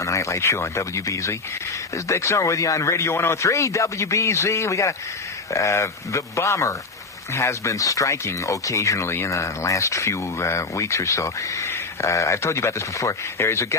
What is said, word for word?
on the Nightlight Show on W B Z. This is Dick Summer with you on Radio one oh three W B Z. We got a, uh, the bomber has been striking occasionally in the last few uh, weeks or so. Uh, I've told you about this before. There is a guy